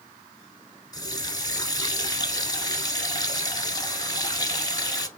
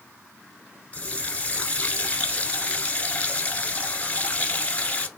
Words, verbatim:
(no speech)